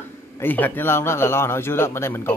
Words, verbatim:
ý hệt như lao đó là lo nội chưa đó, bên đây mình còn